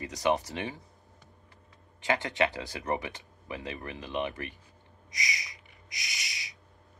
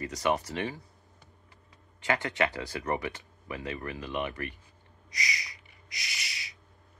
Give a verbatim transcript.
This afternoon? Chatter, chatter, said Robert, when they were in the library. Shh, shh.